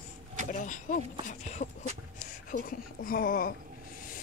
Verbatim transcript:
But, uh, oh, God. Oh, oh, oh, oh.